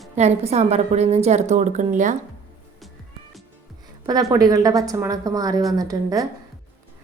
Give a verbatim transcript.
ഞാനിപ്പോൾ സാമ്പാർ പൊടിയൊന്നും ചേർത്ത് കൊടുക്കുന്നില്ല. അപ്പോൾ ആ പൊടികളുടെ പച്ചമണമൊക്കെ മാറി വന്നിട്ടുണ്ട്.